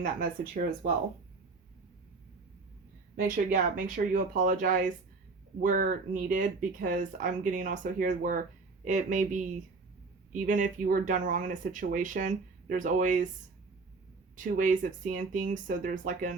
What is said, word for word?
that message here as well. Make sure, yeah, make sure you apologize where needed, because I'm getting also here where it may be, even if you were done wrong in a situation, there's always two ways of seeing things. So there's like an